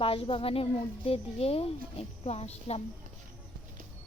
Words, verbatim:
বাঁশবাগানের মধ্যে দিয়ে একটু আসলাম।